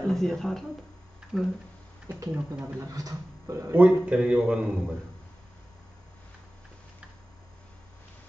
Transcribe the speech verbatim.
La silla tarrata? Mm. Es que no puedo haberla roto. Uy, que me equivoco en un número.